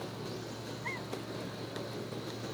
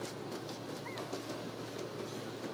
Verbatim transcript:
(no speech)